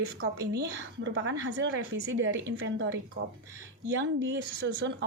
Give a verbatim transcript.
C O P ini merupakan hasil revisi dari Inventory C O P yang disusun